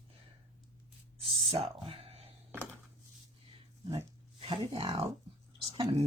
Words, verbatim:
So I'm going to cut it out, just kind of